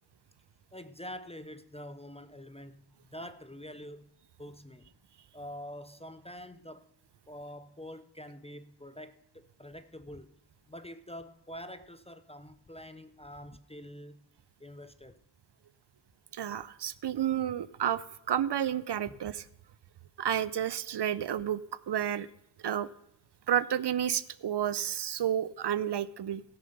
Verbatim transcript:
Exactly, it's the human element that really hooks me. Uh, sometimes the uh, plot can be predict- predictable, but if the characters are complaining, I'm still invested. Uh, speaking of compelling characters, I just read a book where a protagonist was so unlikable.